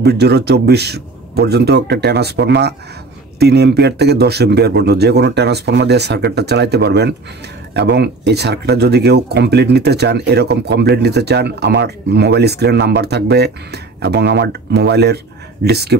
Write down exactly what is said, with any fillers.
Zero চব্বিশ পর্যন্ত একটা ট্রান্সফর্মার তিন এম্পিয়ার থেকে দশ এম্পিয়ার পর্যন্ত যে কোনো ট্রান্সফর্মার দিয়ে সার্কিটটা চালাতে পারবেন। এবং এই সার্কিটটা যদি কেউ কমপ্লিট নিতে চান, এরকম কমপ্লিট নিতে চান, আমার মোবাইল স্ক্রিনের নাম্বার থাকবে এবং আমার মোবাইলের ডিসক্রিপশন